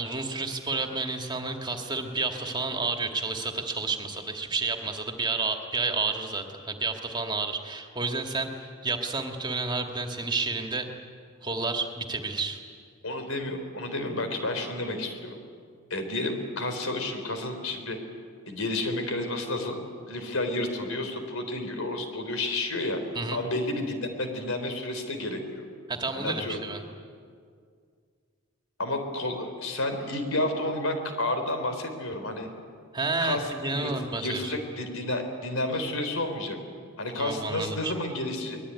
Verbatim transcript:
Uzun süre spor yapmayan insanların kasları bir hafta falan ağrıyor. Çalışsa da çalışmasa da hiçbir şey yapmasa da bir, ara, bir ay ağrır zaten. Yani bir hafta falan ağrır. O yüzden sen yapsan muhtemelen harbiden senin iş yerinde kollar bitebilir. Onu demiyorum. Onu demiyorum. Bak ben şunu demek istiyorum. E, diyelim kas çalışıyorum. Kasın şimdi e, gelişme mekanizması nasıl? Lifler yırtılıyor. Sonra protein giriyor. Orası doluyor, şişiyor ya. Hı hı. Ama belli bir dinlenme, dinlenme süresi de gerekiyor. Ha tamam, bunu demiştim ben. Ama kol, sen ilk bir hafta onu ben ağrıdan bahsetmiyorum. Hani He, kas genel olarak bahsediyorum. Dinlen, dinlenme süresi olmayacak. Hani kas Tamam, nasıl ne anladım. zaman gelişecek?